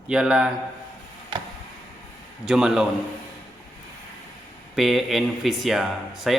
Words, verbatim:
ialah Jomalone, P. N. frisia. Saya